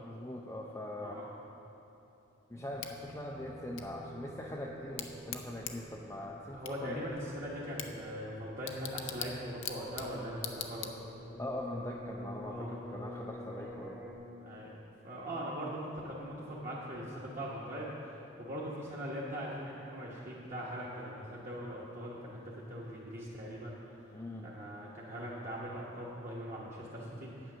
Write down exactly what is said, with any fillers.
مظبوط اه ف مش عارف، حسيت ان انا اتضايقت سنة عشان لسه خدها كتير وكريستيانو خدها كتير، طب ما هو تقريبا السنه دي كان فان دايك كان احسن لعيب في اوروبا وقتها ولا أنا غلط؟ اه اه فان دايك كان على ما اعتقد كان اخد احسن لعيب في أوروبا. أيوة. فاه انا برضه متفق متفق معاك في السنه بتاع فان دايك، وبرضه في سنه اللي هي بتاع ألفين واتنين وعشرين بتاع هالاند لما خد دوري الابطال كان هداف الدوري الانجليزي تقريبا. امم انا كان هالاند عامل ارقام رهيبه مع مانشستر سيتي،